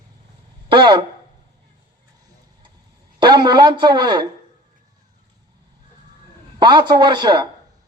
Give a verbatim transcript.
तर त्या मुलांचं वय पाच वर्ष